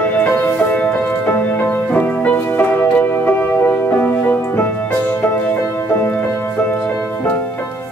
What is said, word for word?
(no speech)